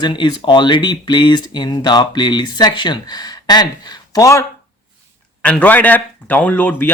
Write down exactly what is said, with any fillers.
is already placed in the playlist section. And for Android app download, we